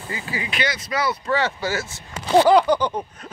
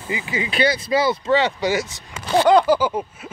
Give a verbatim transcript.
He, he can't smell his breath, but it's, whoa!